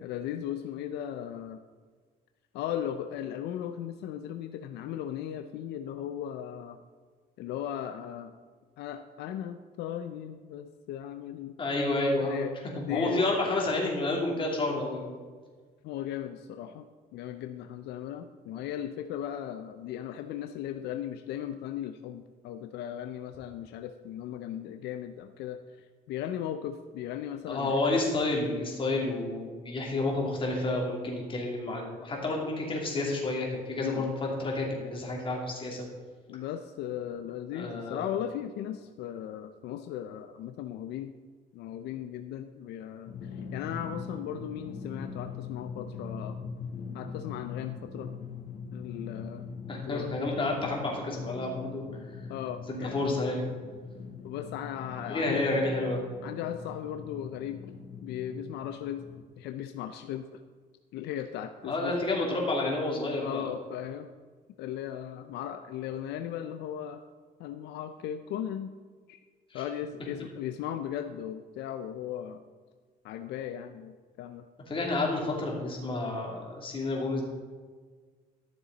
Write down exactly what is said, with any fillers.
لذيذ، واسمه ايه ده؟ اه الأغ- الالبوم اللي هو كان لسه منزله جديد ده، كان عامل اغنيه فيه اللي هو اللي هو آه، آه، انا طيب بس اعمل ايوه ايوه. دي هو في اربع دي خمس اغاني من الالبوم كده اتشهروا قوي. هو جامد الصراحه، جامد جدا حمزه نمره. وهي الفكره بقى دي، انا بحب الناس اللي هي بتغني مش دايما بتغني للحب، او بتغني مثلا مش عارف ان هم جامد جامد او كده، بيغني موقف، بيغني مثلا اه هو ليه فكره. ستايل، ليه ستايل وبيحكي مواقف مختلفة، وممكن يتكلم عن حتى برضه ممكن يتكلم في السياسة شوية. كان في كذا برضه فترة كده كان بينزل حاجات لها علاقة بالسياسة. بس آه، لذيذ الصراحة آه والله. في في ناس في في مصر آه، عامة موهوبين، موهوبين جدا بي- يعني أنا مثلا برضو مين سمعت وقعدت أسمعه فترة، قعدت أسمع أنغام فترة ال و... أنا كمان قعدت حبة على فكرة أسمع لها برضه. اه اديتها يعني. فرصة يعني. وبس ع- ليها ليها عندي أغاني حلوة. عندي واحد صاحبي برضو غريب، بي... بيسمع رش رزق، بيحب يسمع رش رزق اللي هي بتاعت اه لا، اسمه. أنت كده متربى على أغاني وهو صغير بقى. اه فاهم، اللي هي مع اللي أغنياني بقى اللي هو المحققون، يقعد يس... يسمع بيسمعهم بجد وبتاع، وهو عاجباه يعني الكلام ده. فاكر إحنا قعدنا فترة بنسمع سيلينا جوميز.